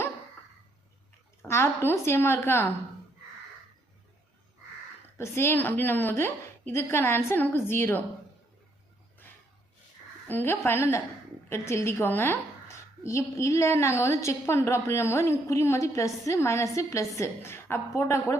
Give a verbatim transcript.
R two சேமாக இருக்கா? இப்போ சேம் அப்படின்னும் போது இதுக்கான ஆன்சர் நமக்கு ஜீரோ. இங்கே ஃபைனல் எடுத்து எழுதிக்கோங்க. இப் இல்லை நாங்கள் வந்து செக் பண்ணுறோம் அப்படின்னும் போது நீங்கள் குறி மாதிரி ப்ளஸ்ஸு மைனஸு ப்ளஸ்ஸு அப்போ போட்டால் கூட